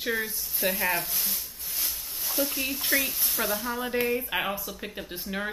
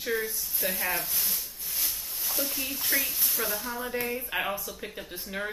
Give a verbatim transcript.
To have cookie treats for the holidays. I also picked up this Nourish